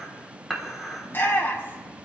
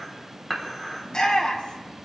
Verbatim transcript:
Ass!